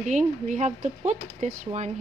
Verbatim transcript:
Then we have to put this one